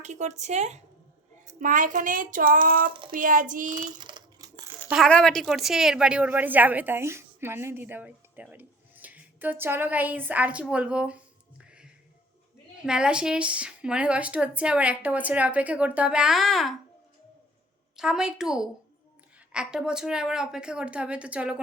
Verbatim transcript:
কি করছে মা? এখানে চপ পেঁয়াজি ভাগাবাটি করছে, এর বাড়ি ওর বাড়ি যাবে তাই, মানে দিদা বাড়ি দিদা বাড়ি। তো চলো গাইস, আর কি বলবো, মেলা শেষ, মনে কষ্ট হচ্ছে, আবার একটা বছরের অপেক্ষা করতে হবে। আ থামো একটু, একটা বছরে আবার অপেক্ষা করতে হবে। তো চলো